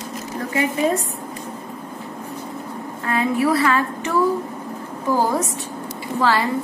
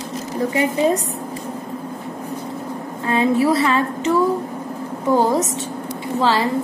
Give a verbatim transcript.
Look at this. And you have to post one